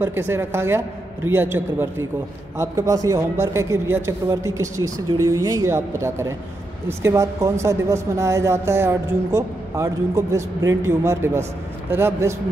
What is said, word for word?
पर किसे रखा गया, रिया चक्रवर्ती को। आपके पास ये होमवर्क है कि रिया चक्रवर्ती किस चीज़ से जुड़ी हुई हैं, ये आप पता करें। इसके बाद कौन सा दिवस मनाया जाता है आठ जून को, आठ जून को विश्व ब्रेन ट्यूमर दिवस तथा विश्व